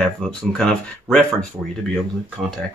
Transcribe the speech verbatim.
have some kind of reference for you to be able to contact